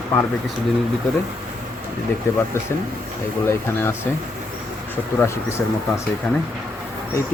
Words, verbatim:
পারবে কিছুদিনের ভিতরে, দেখতে পারতেছেন এগুলো এখানে আছে সত্তর আশি পিসের মতো আছে এখানে। এই